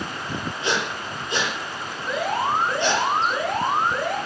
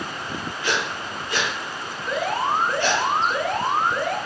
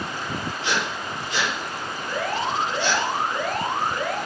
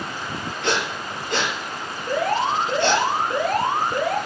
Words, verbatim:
(no speech)